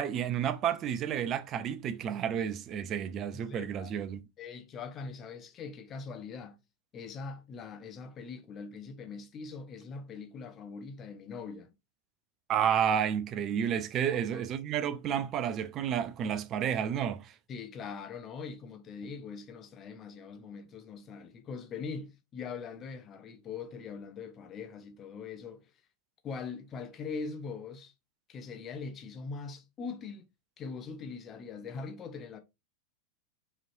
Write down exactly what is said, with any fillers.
Y en una parte sí se le ve la carita y claro, es, es ella, es súper gracioso. Ey, qué bacano, y sabes qué, qué casualidad. Esa, la, esa película, El Príncipe Mestizo, es la película favorita de mi novia. Ah, increíble, es que eso, eso es mero plan para hacer con la, con las parejas, ¿no? Sí, claro, ¿no? Y como te digo, es que nos trae demasiados momentos nostálgicos. Vení, y hablando de Harry Potter y hablando de parejas y todo eso, ¿cuál, cuál crees vos que sería el hechizo más útil que vos utilizarías de Harry Potter en la...